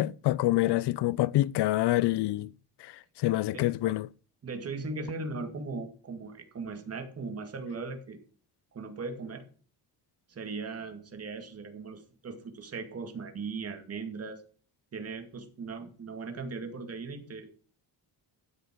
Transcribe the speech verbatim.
para comer así como para picar y se me hace que es bueno. De hecho, dicen que ese es el mejor como, como, como snack, como más saludable que uno puede comer. Sería, sería eso, sería como los, los frutos secos, maní, almendras. Tiene pues una, una buena cantidad de proteína y te,